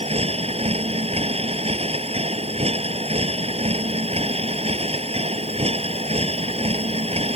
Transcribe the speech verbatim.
(no speech)